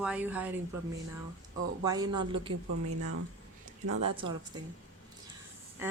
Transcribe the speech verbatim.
Why are you hiding from me now? Or why are you not looking for me now? You know, that sort of thing.